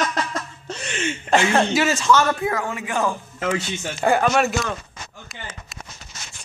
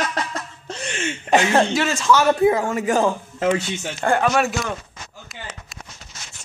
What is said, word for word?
You... Dude, it's hot up here. I want to go. Oh, she said. All right, I'm gonna go. Okay.